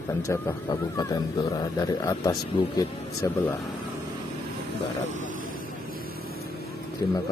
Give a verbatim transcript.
Pancapah, Kabupaten Blora, dari atas bukit sebelah barat. Terima kasih.